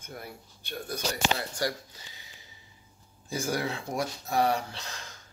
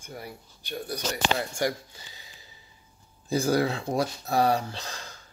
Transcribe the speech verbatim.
See if I can show it this way. All right, so these are what um,